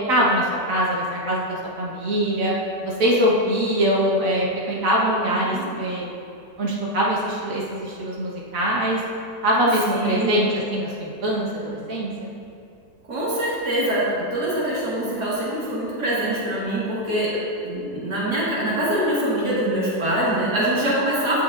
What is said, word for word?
Frequentavam na sua casa, mas na casa da sua família? Vocês ouviam, eh, frequentavam lugares, eh, onde tocavam esse esti esses estilos musicais? Estava mesmo Sim. presente, assim, na sua infância, adolescência? Com certeza, toda essa questão musical sempre foi muito presente pra mim, porque na minha ca na casa da minha família, dos meus pais, né, a gente já começava